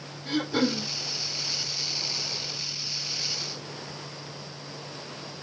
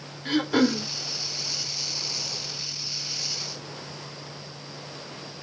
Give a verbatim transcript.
(no speech)